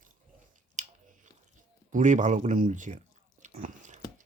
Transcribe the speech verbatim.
পুরি ভালো করে মিশিয়ে